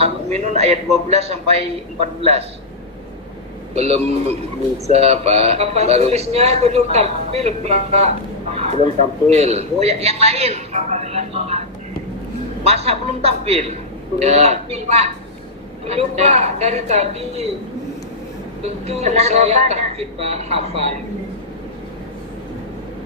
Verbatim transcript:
Al-Mu'minun ayat dua belas sampai empat belas. Belum bisa, Pak. Papan Baru... tulisnya belum tampil, Pak. Belum tampil. Oh, ya, yang lain. Masa belum tampil? Belum ya. tampil, Pak. Belum, Pak. Dari tadi. Tentu saya tahfidz, Pak, hafal.